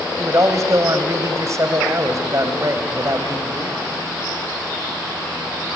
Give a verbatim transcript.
He would always go on reading for several hours without a break, without being bored.